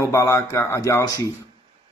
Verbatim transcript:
Baláka a ďalších.